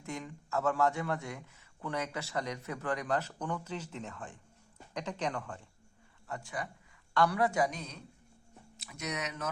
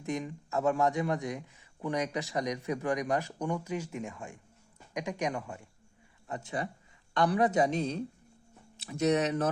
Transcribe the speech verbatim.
দিন, আবার মাঝে মাঝে কোনো একটা সালের ফেব্রুয়ারি মাস উনত্রিশ দিনে হয়। এটা কেন হয়? আচ্ছা, আমরা জানি যে